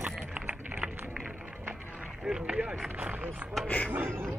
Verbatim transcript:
F B I.